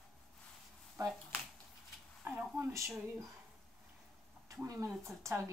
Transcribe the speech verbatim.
but I don't want to show you twenty minutes of tugging.